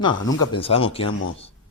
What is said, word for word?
No, nunca pensamos que íbamos